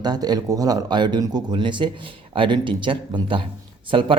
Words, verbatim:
है तो एल्कोहल और आयोडीन को घोलने से आयोडीन टिंचर बनता है। सल्फर